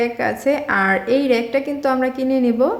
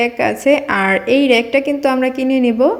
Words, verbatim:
rack আছে আর এই র্যাকটা কিন্তু আমরা কিনে নেব